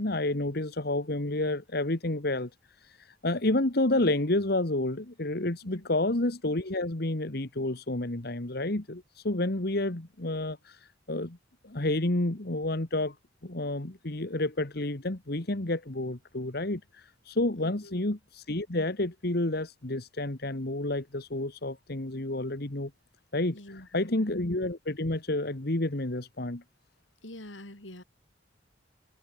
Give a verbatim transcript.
I noticed how familiar everything felt. Uh, even though the language was old, i- it's because the story has been retold so many times, right? So when we are uh, uh, hearing one talk um, re- repeatedly, then we can get bored too, right? So once you see that, it feels less distant and more like the source of things you already know, right? Yeah, I think you are pretty much uh, agree with me in this point. yeah, yeah.